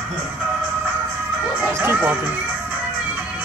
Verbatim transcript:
Just keep walking.